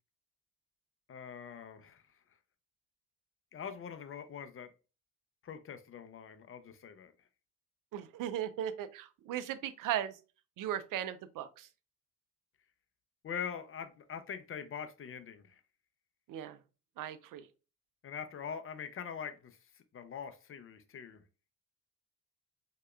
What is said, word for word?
Uh, I was one of the ro ones that protested online, I'll just say that. Was it because you were a fan of the books? Well, I I think they botched the ending. Yeah, I agree. And after all I mean, kinda like the s the Lost series too.